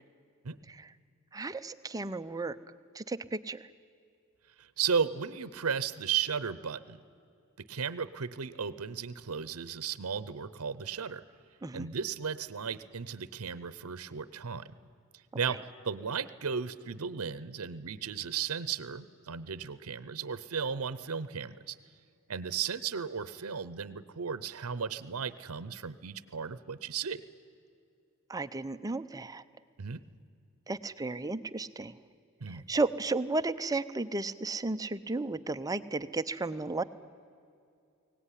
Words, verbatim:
Hmm? How does a camera work to take a picture? So, when you press the shutter button, the camera quickly opens and closes a small door called the shutter. And Hmm. this lets light into the camera for a short time. Okay. Now, the light goes through the lens and reaches a sensor on digital cameras or film on film cameras. And the sensor or film then records how much light comes from each part of what you see. I didn't know that. Mhm. That's very interesting. Hmm. So, so what exactly does the sensor do with the light that it gets from the light?